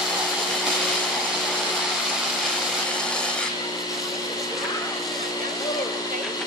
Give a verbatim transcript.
(no speech)